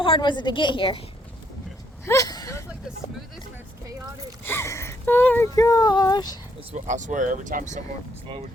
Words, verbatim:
How hard was it to get here? It was like the smoothest, most chaotic. Oh my gosh. I swear, every time someone slow would